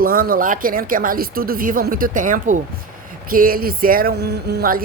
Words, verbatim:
plano lá, querendo que a Marli e Estudo vivam muito tempo. Porque eles eram um, um